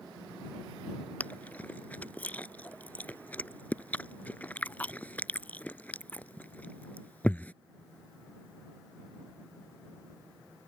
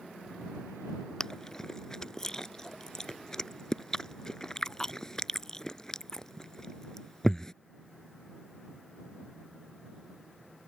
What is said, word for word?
(no speech)